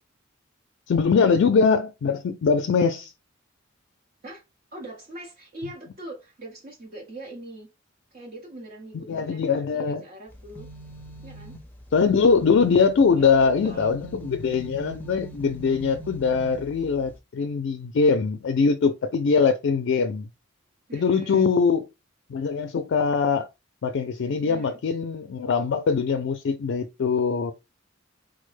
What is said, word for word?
Sebelumnya ada juga Dub Dub Smash. Hah? Oh, Dub Smash. Iya betul. Dub Smash juga dia ini. Kayak dia tuh beneran ngikutin Iya, dia juga ada. bahasa Arab dulu. Iya kan? Soalnya dulu dulu dia tuh udah ini tahu dia tuh gedenya gedenya tuh dari live stream di game eh, di YouTube, tapi dia live stream game. Itu lucu. Mm-mm. Banyak yang suka. Makin kesini dia Mm-mm. makin ngerambah ke dunia musik dah itu.